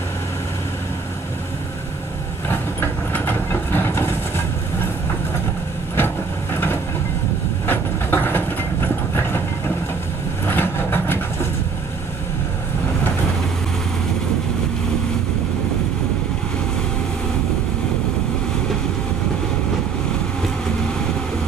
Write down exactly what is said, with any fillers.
(no speech)